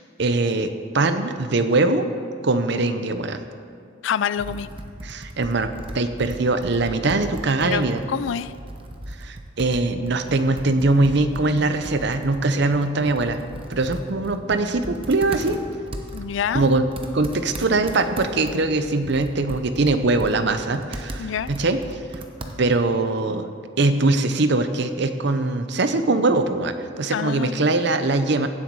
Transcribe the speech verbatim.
Eh, pan de huevo con merengue, weón. Jamás lo comí. Hermano, te has perdido la mitad de tu cagada de vida. ¿Cómo es? Eh, no tengo entendido muy bien cómo es la receta. Nunca se la pregunté a mi abuela. Pero son como unos panecitos pulidos así. Ya. Como con, con textura de pan, porque creo que simplemente como que tiene huevo la masa. Ya. ¿Cachai? Pero es dulcecito porque es con... se hace con huevo, pues, entonces ah. como que mezcláis la, la yema